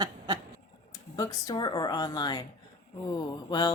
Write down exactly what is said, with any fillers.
Bookstore or online? Ooh, well,